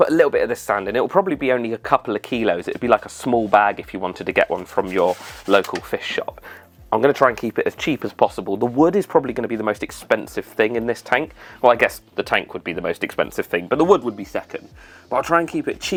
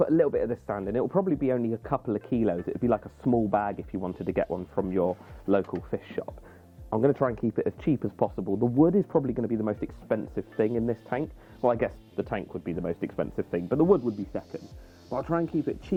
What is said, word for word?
put a little bit of this sand in. It will probably be only a couple of kilos. It'd be like a small bag if you wanted to get one from your local fish shop. I'm going to try and keep it as cheap as possible. The wood is probably going to be the most expensive thing in this tank. Well, I guess the tank would be the most expensive thing, but the wood would be second. But I'll try and keep it cheap.